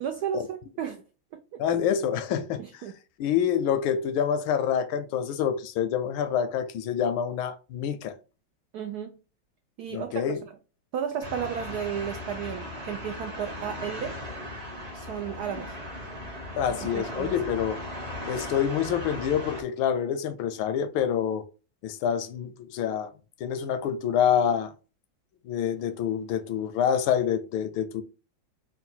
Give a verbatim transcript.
Lo sé, lo sé. Ah, eso. Y lo que tú llamas jarraca, entonces, o lo que ustedes llaman jarraca, aquí se llama una mica. Ujú. Y ¿Ok? otra cosa, todas las palabras del español que empiezan por A L son árabes, Así es. Oye, originales. pero estoy muy sorprendido porque, claro, eres empresaria, pero estás, mm, o sea, tienes una cultura de, de tu, de tu raza y de, de, de tu